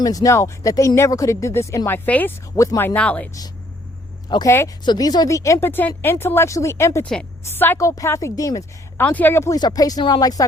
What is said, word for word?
know that they never could have did this in my face with my knowledge. Okay, so these are the impotent, intellectually impotent, psychopathic demons. Ontario police are pacing around like psychopaths.